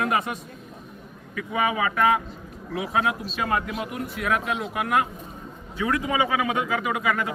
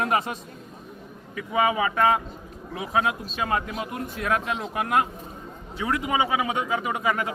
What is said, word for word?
असंच टिकवा वाटा लोकांना तुमच्या माध्यमातून शहरातल्या लोकांना जेवढी तुम्हाला लोकांना मदत करता तेवढं करण्याचा